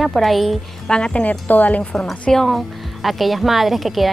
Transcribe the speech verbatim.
Por ahí van a tener toda la información. Aquellas madres que quieran